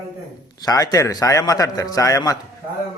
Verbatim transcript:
ಸಾಯ್ತಾರ್ರಿ, ಸಾಯ ಮಾತಾಡ್ತಾರೆ, ಸಾಯ ಮಾತು